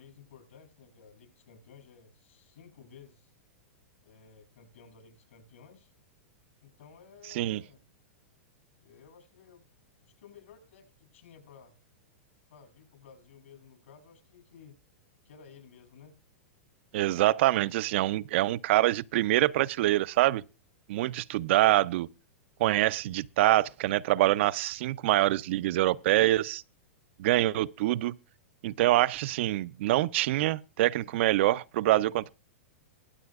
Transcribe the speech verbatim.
importantes, né, que a Liga dos Campeões já é cinco vezes é, campeão da Liga dos Campeões. Então é... Sim. Eu acho que, eu, acho que o melhor técnico que tinha para vir para o Brasil mesmo, no caso, eu acho que, que, que era ele mesmo, né? Exatamente, assim, é um, é um cara de primeira prateleira, sabe? Muito estudado, conhece de tática, né? Trabalhou nas cinco maiores ligas europeias, ganhou tudo. Então eu acho assim, não tinha técnico melhor para o Brasil contratar.